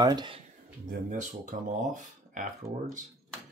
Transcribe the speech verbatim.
Then this will come off afterwards.